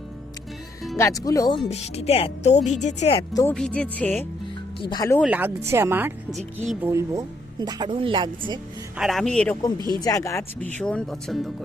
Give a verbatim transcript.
গাছগুলো বৃষ্টিতে এত ভিজেছে এত ভিজেছে কি ভালো লাগছে আমার, যে কি বলবো, দারুণ লাগছে। আর আমি এরকম ভেজা গাছ ভীষণ পছন্দ করি।